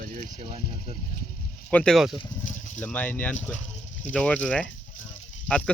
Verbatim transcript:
कोणत्या गावचं? लमायनी आणतो जवळच आहे.